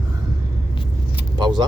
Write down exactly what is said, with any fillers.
Pauza.